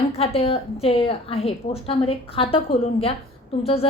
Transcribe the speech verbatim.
Bank खाते जे आहे पोस्टामध्ये खातं खोलून घ्या. तुमचं जर